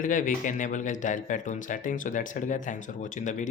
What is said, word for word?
guys, we can enable guys dial pad tone settings. So that's it guys, thanks for watching the video.